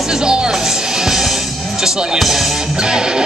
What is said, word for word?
This is ours. Just letting you know.